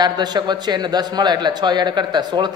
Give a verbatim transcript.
ચાર દશક વચ્ચે એને દસ મળે એટલે છ એડ કરતા સોળ